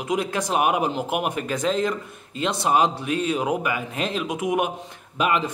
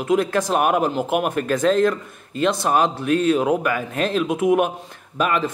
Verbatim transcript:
بطولة كأس العرب المقامة في الجزائر يصعد لربع نهائي البطولة بعد